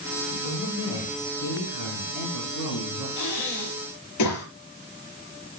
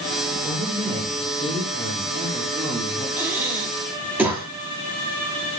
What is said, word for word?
Over there, Sadie turned and ever slowly looked at her.